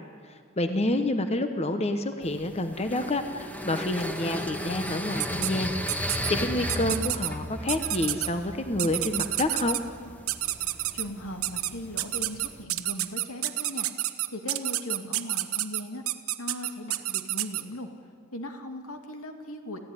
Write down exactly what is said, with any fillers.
Vậy nếu như mà cái lúc lỗ đen xuất hiện ở gần trái đất á, mà phi hành gia thì đang ở ngoài không gian, thì cái nguy cơ của họ có khác gì so với các người ở trên mặt đất không? Trường hợp mà khi lỗ đen xuất hiện gần với trái đất đó nha, thì cái môi trường ở ngoài không gian á, nó sẽ đặc biệt nguy hiểm luôn, vì nó không có cái lớp khí quyển